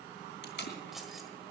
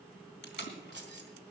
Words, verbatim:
(no speech)